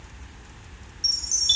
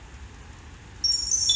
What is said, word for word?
(no speech)